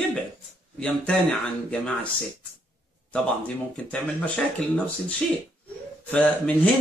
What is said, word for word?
يبعد يمتنع عن جماع الست، طبعا دي ممكن تعمل مشاكل نفس الشيء. فمن هنا